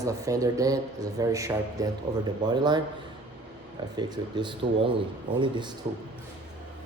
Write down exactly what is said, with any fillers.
A fender dent is a very sharp dent over the body line. I fixed with this tool only, only this tool.